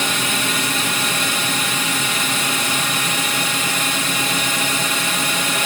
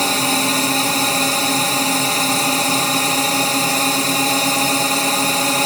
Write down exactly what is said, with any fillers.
(no speech)